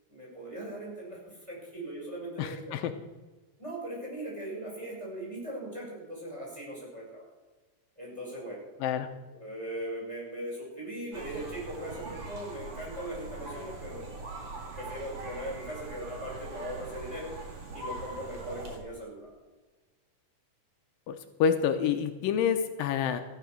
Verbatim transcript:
¿Me podrías dejar en entender tranquilo? Yo solamente voy a esperar. No, pero es que mira, que hay una fiesta, me invita a los muchachos, entonces así no se puede trabajar. Entonces, bueno, Claro. eh, me, me desuscribí, le dije, chicos, gracias por todo, me encantan las instalaciones, pero prefiero quedarme en mi casa, que una parte me ahorro ese dinero y lo compro mejor en comida saludable. Por supuesto. ¿Y y tienes, ah,